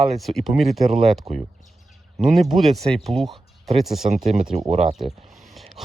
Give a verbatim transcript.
палицю і поміряйте рулеткою. Ну не буде цей плуг тридцять сантиметрів орати.